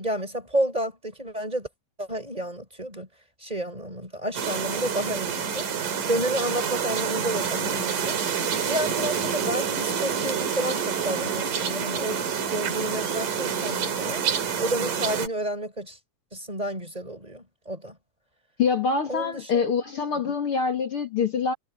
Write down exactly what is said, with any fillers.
Yani mesela Paul Dark'taki bence daha iyi anlatıyordu şey anlamında. Aşk anlamında daha iyiydi. Dönemi anlatmak anlamında da daha iyiydi. Diğer tarafta da ben psikolojiyi falan çok fazla gördüğüne baktığımda oranın tarihini öğrenmek açısından güzel oluyor o da. Ya bazen dışında... e, ulaşamadığın yerleri diziler